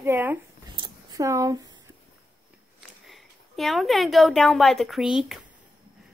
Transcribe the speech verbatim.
there. So, yeah, we're gonna go down by the creek.